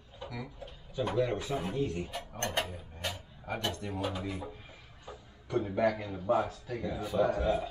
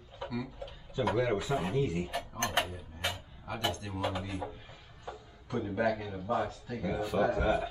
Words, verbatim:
Hmm? So glad it was something easy. Oh yeah, man. I just didn't want to be putting it back in the box, taking yeah, it back.